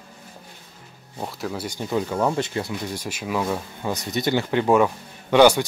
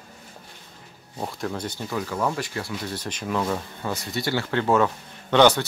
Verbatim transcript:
Ух ты, но здесь не только лампочки, я смотрю, здесь очень много осветительных приборов. Здравствуйте.